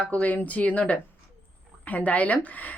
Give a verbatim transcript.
ആക്കുകയും ചെയ്യുന്നുണ്ട്. എന്തായാലും